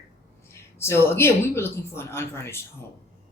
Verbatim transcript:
So again, we were looking for an unfurnished home.